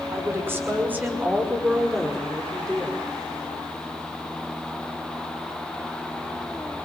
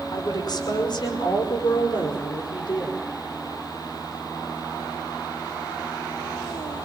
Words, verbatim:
I would expose him all the world over if he did.